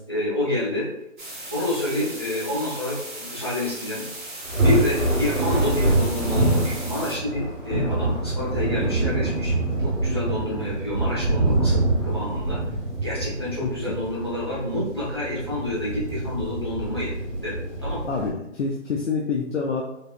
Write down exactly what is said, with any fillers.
E, o geldi. Onu da söyleyeyim. E, ondan sonra müsaade isteyeceğim. Bir de İrfan dondurma. Maraşlı bir e, adam Isparta'ya gelmiş, yerleşmiş. Çok güzel dondurma yapıyor. Maraş dondurması kıvamında. Gerçekten çok güzel dondurmalar var. Mutlaka İrfan Doğu'ya da git. İrfan Doğu'da dondurma ye derim. Tamam mı? Abi kes, kesinlikle gideceğim abi.